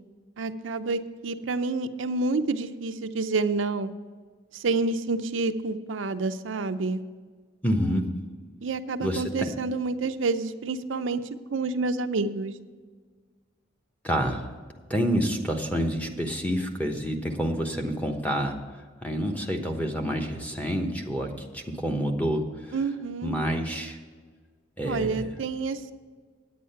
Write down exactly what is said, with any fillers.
Acaba que pra mim é muito difícil dizer não, sem me sentir culpada, sabe. Uhum. E acaba Você tem acontecendo muitas vezes, principalmente com os meus amigos. Tá. Tem situações específicas e tem como você me contar, aí não sei, talvez a mais recente ou a que te incomodou Uhum. mais, Olha, eh tem